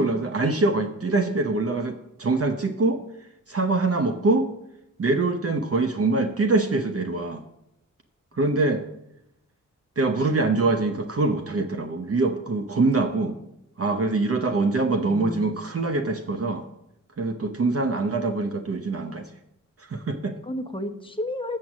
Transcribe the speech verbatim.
올라가서 안 쉬어 거의 뛰다시피 해서 올라가서 정상 찍고 사과 하나 먹고 내려올 땐 거의 정말 뛰다시피 해서 내려와. 그런데 내가 무릎이 안 좋아지니까 그걸 못하겠더라고. 위협 그 겁나고. 아 그래서 이러다가 언제 한번 넘어지면 큰일 나겠다 싶어서 그래서 또 등산 안 가다 보니까 또 요즘 안 가지. 이거는 거의 취미